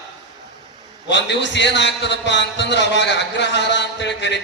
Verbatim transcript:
ಒಂದ್ ದಿವ್ಸ ಏನಾಗ್ತದಪ್ಪ ಅಂತಂದ್ರ ಅವಾಗ ಅಗ್ರಹಾರ ಅಂತೇಳಿ ಕರೀತಾರೆ.